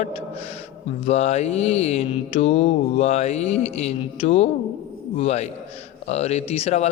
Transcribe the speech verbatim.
y into Y into Y. और ये तीसरा वाला